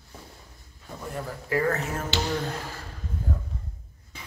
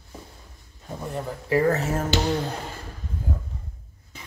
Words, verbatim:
Probably have an air handler.